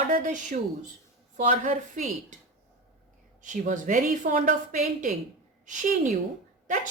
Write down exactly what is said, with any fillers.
order the shoes for her feet. She was very fond of painting. She knew that